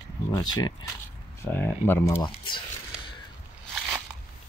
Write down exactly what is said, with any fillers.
Macie ve Marmavat.